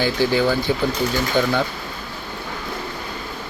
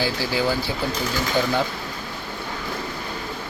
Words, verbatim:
इथे देवांचे पण पूजन करणार.